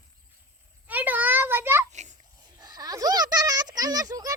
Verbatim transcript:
એડો આ વજા જો તાર આજકાલના છોકરા